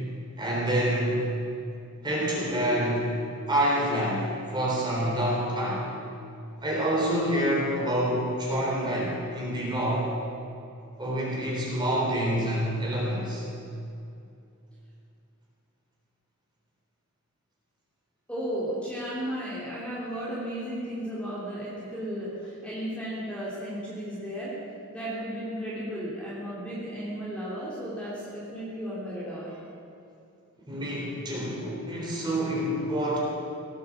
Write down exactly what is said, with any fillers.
and then head to an island for some downtime. I also heard about Chiang Mai in the north uh, with its mountains and elephants. Oh, Chiang Mai. I have heard amazing things about the ethical elephant uh, sanctuaries there. That would be incredible. I'm a big animal lover, so that's definitely on my radar. Me too. It's so important